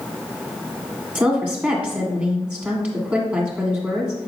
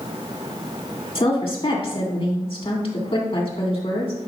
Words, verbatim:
Self-respect, said Naveen, stung to the quick by his brother's words.